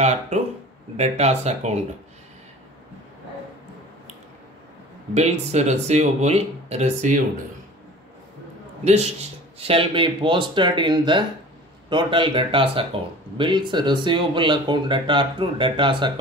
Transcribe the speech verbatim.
to debtors account. Bills receivable received. This shall be posted in the total debtors account. Bills receivable account debtor to debtors account.